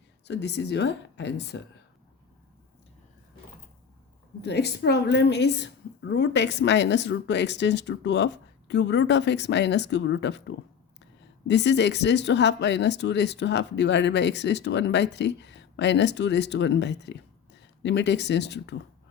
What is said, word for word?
So this is your answer. The next problem is root x minus root two x tends to two of cube root of x minus cube root of two. This is x raised to half minus two raised to half divided by x raised to one by three minus two raised to one by three. Limit x tends to two.